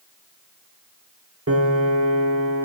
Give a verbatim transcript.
(no speech)